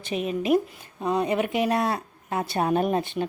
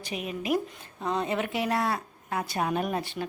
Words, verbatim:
చేయండి. ఎవరికైనా నా ఛానల్ నచ్చిన